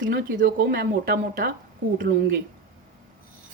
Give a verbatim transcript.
तीनों चीज़ों को मैं मोटा मोटा कूट लूँगी।